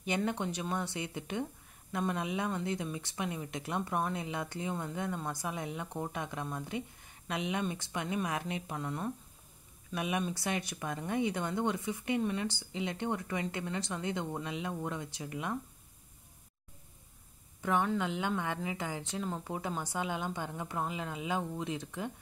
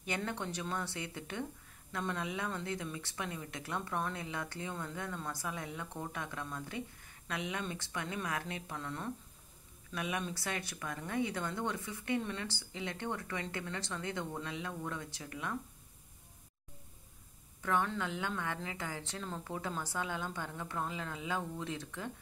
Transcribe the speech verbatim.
எண்ணெய் கொஞ்சமாக சேர்த்துட்டு நம்ம நல்லா வந்து இதை மிக்ஸ் பண்ணி விட்டுக்கலாம். ப்ரான் எல்லாத்துலேயும் வந்து அந்த மசாலா எல்லாம் கோட் ஆகிற மாதிரி நல்லா மிக்ஸ் பண்ணி மேரினேட் பண்ணணும். நல்லா மிக்ஸ் ஆகிடுச்சு பாருங்கள். இதை வந்து ஒரு ஃபிஃப்டீன் மினிட்ஸ் இல்லாட்டி ஒரு டுவெண்ட்டி மினிட்ஸ் வந்து இதை நல்லா ஊற வச்சிடலாம். ப்ரான் நல்லா மேரினேட் ஆகிடுச்சு. நம்ம போட்ட மசாலாலாம் பாருங்கள் ப்ரானில் நல்லா ஊறி இருக்குது.